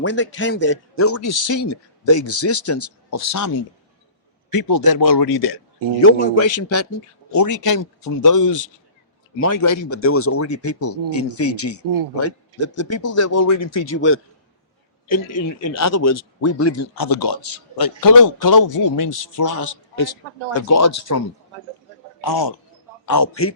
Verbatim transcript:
When they came there, they already seen the existence of some people that were already there. Mm. Your migration pattern already came from those migrating, but there was already people mm. in Fiji, mm. right? The, the people that were already in Fiji were, in, in, in other words, we believed in other gods, right? Kalau, Kalau Vu means for us, it's the gods from our, our people.